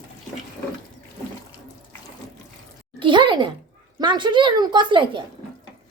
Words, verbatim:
কি হরে না মাংসটি এরকম কষলাই কে